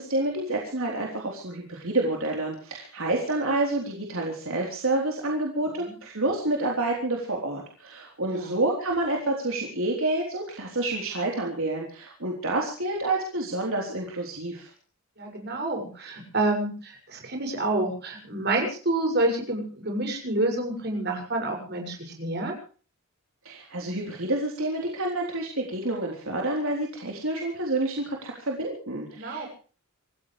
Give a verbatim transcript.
Systeme, die setzen halt einfach auf so hybride Modelle. Heißt dann also digitale Self-Service-Angebote plus Mitarbeitende vor Ort. Und Ja. so kann man etwa zwischen E-Gates und klassischen Schaltern wählen. Und das gilt als besonders inklusiv. Ja, genau. Ähm, das kenne ich auch. Meinst du, solche gem gemischten Lösungen bringen Nachbarn auch menschlich näher? Also hybride Systeme, die können natürlich Begegnungen fördern, weil sie technisch und persönlichen Kontakt verbinden. Genau.